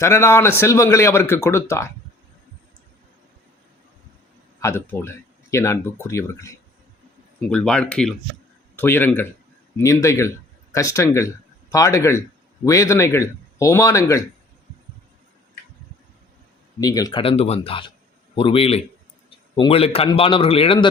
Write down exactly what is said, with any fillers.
திரளான செல்வங்களை அவருக்கு கொடுத்தார். அதுபோல என் அன்புக்குரியவர்களே, உங்கள் வாழ்க்கையிலும் துயரங்கள், நிந்தைகள், கஷ்டங்கள், பாடுகள், வேதனைகள், அவமானங்கள் நீங்கள் கடந்து வந்தாலும், ஒருவேளை உங்களுக்கு அன்பானவர்கள் இழந்த